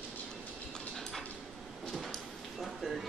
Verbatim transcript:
Parte